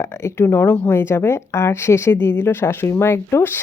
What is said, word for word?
একটু নরম হয়ে যাবে। আর শেষে দিয়ে দিল শাশুড়ি মা একটু